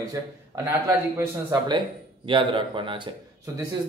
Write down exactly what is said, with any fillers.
છે અને આટલા જ ઇક્વેશન્સ આપણે યાદ રાખવાના છે. So this is